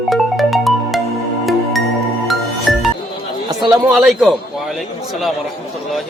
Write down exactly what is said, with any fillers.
আসসালামু আলাইকুম। ওয়া আলাইকুম আসসালাম ওয়া রাহমাতুল্লাহি